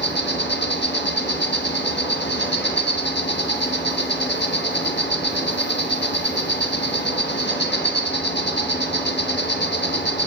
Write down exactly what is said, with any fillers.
(no speech)